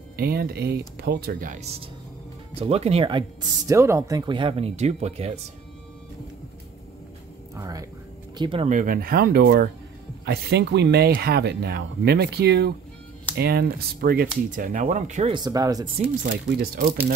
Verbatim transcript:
and a Poltergeist. So looking here, I still don't think we have any duplicates. All right, keeping her moving. Houndour, I think we may have it now. Mimikyu and Sprigatito. Now what I'm curious about is it seems like we just opened